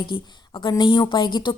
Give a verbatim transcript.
अगर नहीं हो पाएगी तो